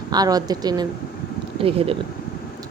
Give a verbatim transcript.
আর অর্ধেক টেনে রেখে দেবে।